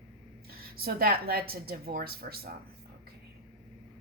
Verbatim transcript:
So that led to divorce for some.